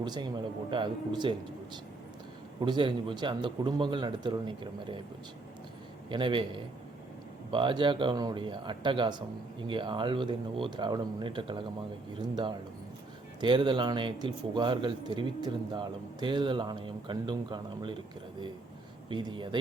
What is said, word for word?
குடிசைங்க மேலே போட்டு அது குடிசை எரிஞ்சு போச்சு குடிசை எரிஞ்சு போச்சு அந்த குடும்பங்கள் நடுத்தரவு நிற்கிற மாதிரி ஆகிப்போச்சு. எனவே பாஜகவினுடைய அட்டகாசம் இங்கே ஆள்வது என்னவோ திராவிட முன்னேற்ற கழகமாக இருந்தாலும், தேர்தல் ஆணையத்தில் புகார்கள் தெரிவித்திருந்தாலும் தேர்தல் ஆணையம் கண்டும் காணாமல் இருக்கிறது. இது எதை